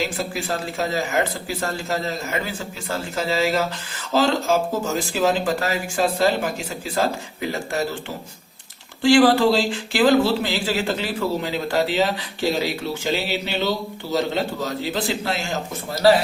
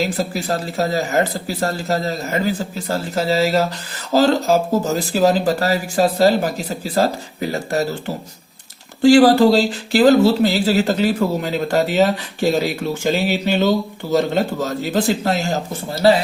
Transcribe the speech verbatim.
सबके साथ लिखा जाए, हेड सबके साथ लिखा जाएगा, हेड भी सबके साथ लिखा जाएगा। और आपको भविष्य के बारे में बताया विकसाशैल, बाकी सबके साथ भी लगता है दोस्तों। तो ये बात हो गई। केवल भूत में एक जगह तकलीफ हो, वो मैंने बता दिया कि अगर एक लोग चलेंगे इतने लोग तो वर्गलत बाजी, बस इतना ही है आपको समझना है।